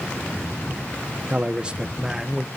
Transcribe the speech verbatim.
How I respect man.